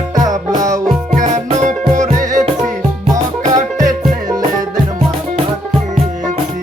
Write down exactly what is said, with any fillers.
একটা ব্লাউজ কেন পরেছিস বকাটে ছেলেদের মাথা খেয়েছিস।